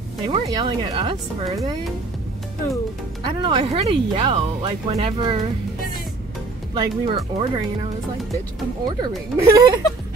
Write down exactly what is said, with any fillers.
They weren't yelling at us, were they? Who? I don't know, I heard a yell, like whenever, like we were ordering, and I was like, bitch, I'm ordering.